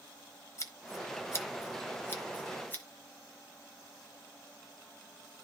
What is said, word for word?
(no speech)